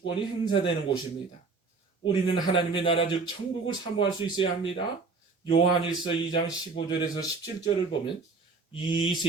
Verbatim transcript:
권이 행사되는 곳입니다. 우리는 하나님의 나라 즉 천국을 사모할 수 있어야 합니다. 요한일서 이 장 십오 절에서 십칠 절을 보면 이